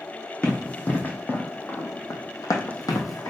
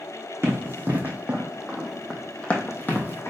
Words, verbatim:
(no speech)